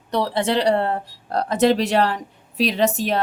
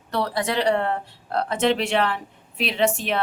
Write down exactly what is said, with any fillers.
तो अजर अजरबैजान, फिर रसिया,